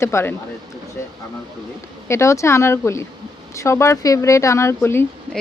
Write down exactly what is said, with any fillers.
দেখতে পারেন। এটা হচ্ছে আনারকলি, সবার ফেভারিট আনারকলি।